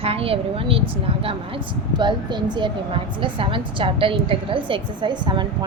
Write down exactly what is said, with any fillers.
Hi everyone, it's Naga Maths, twelfth N C E R T Maths, seventh chapter integrals exercise seven point